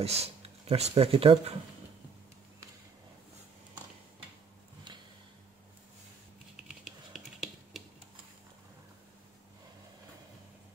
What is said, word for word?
Let's pack it up.